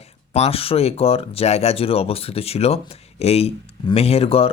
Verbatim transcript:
পাঁচশো একর জায়গা জুড়ে অবস্থিত ছিল এই মেহেরগড়